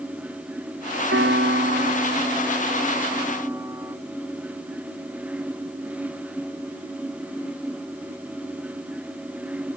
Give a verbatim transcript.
(no speech)